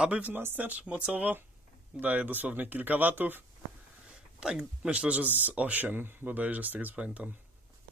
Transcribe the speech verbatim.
aby wzmacniacz mocowo daje dosłownie kilka watów. Tak, myślę, że z osiem bodajże, z tego co pamiętam.